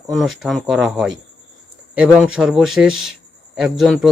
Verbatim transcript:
অনুষ্ঠান করা হয় এবং সর্বশেষ একজন